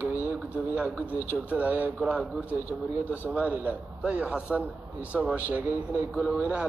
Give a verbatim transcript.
gudoomiye gudoomiyaha guddiga joogtada ah ee golaha guurta ee Jamhuuriyadda Soomaaliland Tayyib Xasan isagoo sheegay inay goloweynaha